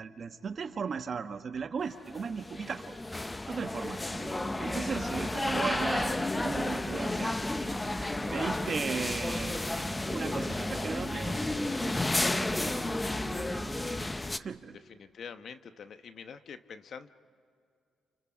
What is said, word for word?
No tenés forma de saberlo, o sea, te la comes, te comes mi escupitajo. No tenés forma. Me diste una cosa. Definitivamente, y mirá que pensando